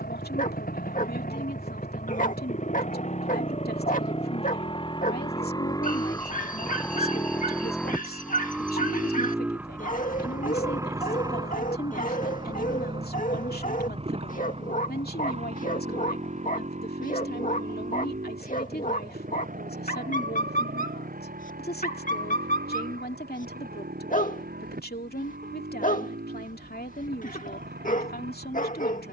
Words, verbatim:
Watching the probe hurtling itself down the mountain road to a crack just headed from there. Dry as the schoolroom night had not put the skill out of his voice, but Julie was more forgiving. I can only say this, that I liked him less than anyone else one short month ago. Then she knew why he was calling, and for the first time in her lonely, isolated life, there was a sudden warmth in her heart. To sit still, Jane went again to the brook to bathe, but the children, with Dan, had climbed higher than usual and had found so much to interest